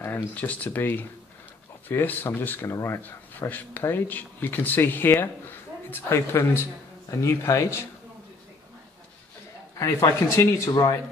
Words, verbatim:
And just to be obvious, I'm just going to write fresh page. You can see here it's opened a new page, and if I continue to write